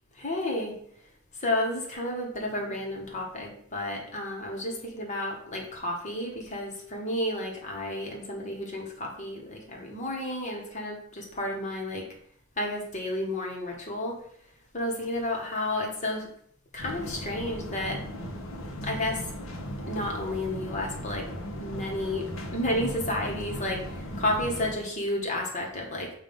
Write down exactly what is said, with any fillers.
Hey, so this is kind of a bit of a random topic, but um, I was just thinking about like coffee because for me, like I am somebody who drinks coffee like every morning, and it's kind of just part of my like I guess daily morning ritual. But I was thinking about how it's so kind of strange that I guess not only in the U S but like many many societies like coffee is such a huge aspect of like